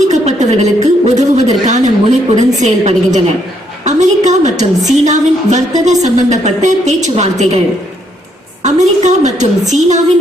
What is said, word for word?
பாதிக்கப்பட்டவர்களுக்கு உதவுவதற்கான முனைப்புடன் செயல்படுகின்றன. அமெரிக்கா மற்றும் சீனாவின் வர்த்தக சம்பந்தப்பட்ட பேச்சுவார்த்தைகள். அமெரிக்கா மற்றும் சீனாவின்